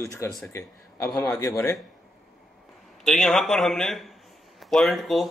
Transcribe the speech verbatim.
Use कर सके। अब हम आगे बढ़े, तो यहाँ पर हमने पॉइंट को